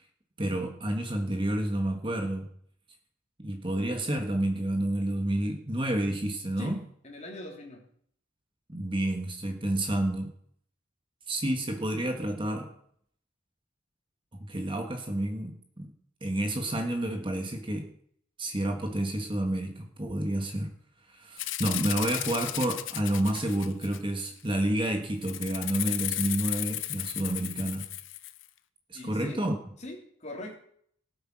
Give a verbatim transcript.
pero años anteriores no me acuerdo. Y podría ser también que ganó en el dos mil nueve, dijiste, Sí, ¿no? en el año dos mil nueve. Bien, estoy pensando. Sí, se podría tratar, aunque el Aucas también en esos años me parece que si era potencia de Sudamérica, podría ser. No, me lo voy a jugar por a lo más seguro. Creo que es la Liga de Quito que ganó en el dos mil nueve la Sudamericana. ¿Es Y correcto o sí, no? sí, correcto.